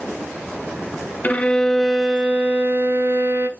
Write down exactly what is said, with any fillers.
(no speech)